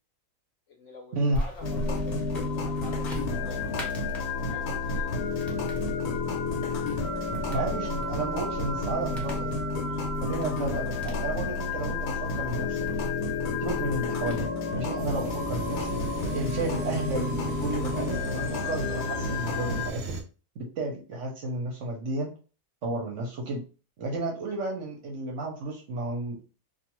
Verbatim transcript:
ما مش انا ما بقولش ان السعاده بالنظر، خلينا نفرق بين حاجه. انا بقول لك انت لو انت بتفكر بنفسك شوف من اللي حواليك، مش انا لو بفكر بنفسي اللي شايف الاهدى اللي بيقول لي انا فكرت احسن من جوده حياتي، بالتالي يحسن من نفسه ماديا، يطور من نفسه كده. لكن هتقولي بقى ان اللي معاهم فلوس ما هم